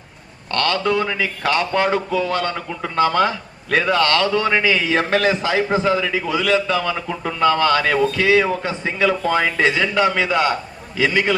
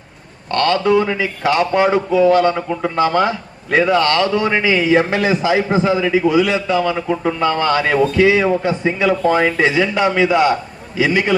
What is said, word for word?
ఆదోనిని కాపాడుకోవాలనుకుంటున్నామా లేదా ఆదోనిని ఎమ్మెల్యే సాయి ప్రసాద్ రెడ్డికి వదిలేద్దాం అనుకుంటున్నామా అనే ఒకే ఒక సింగిల్ పాయింట్ ఎజెండా మీద ఎన్నికలు